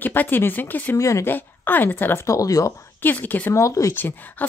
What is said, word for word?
ki patiğimizin kesim yönü de aynı tarafta oluyor. Gizli kesim olduğu için